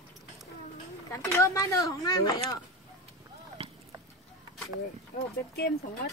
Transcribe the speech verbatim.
Cắn cái lươn ba nờ không ai mày ạ. Ồ, cái kemของ